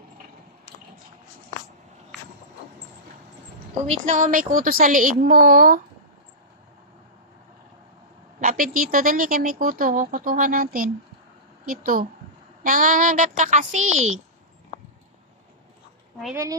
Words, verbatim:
Oh, wait lang, oh, may kuto sa liig mo. Lapit dito, dali kay may kuto. Kukutuhan natin. Ito. Nangangagat ka kasi. Ay, dali.